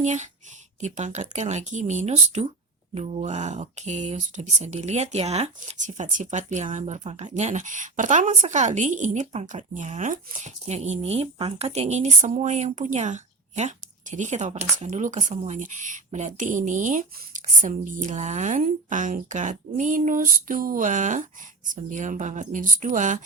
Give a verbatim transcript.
ya. Dipangkatkan lagi minus dua. Oke, sudah bisa dilihat ya sifat-sifat bilangan berpangkatnya. Nah, pertama sekali ini pangkatnya, yang ini pangkat, yang ini semua yang punya ya. Jadi kita operasikan dulu ke semuanya. Berarti ini sembilan pangkat minus dua. sembilan pangkat minus dua.